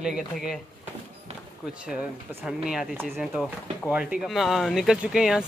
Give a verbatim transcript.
लेके थे कि कुछ पसंद नहीं आती चीज़ें, तो क्वालिटी का निकल चुके हैं यहाँ